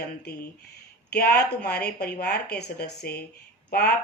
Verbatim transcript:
क्या तुम्हारे परिवार के सदस्य पाप